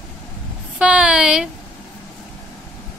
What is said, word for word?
five